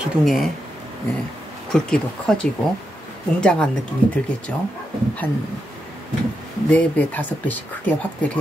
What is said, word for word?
기둥에 예, 굵기도 커지고 웅장한 느낌이 들겠죠. 한 네 배, 다섯 배씩 크게 확대를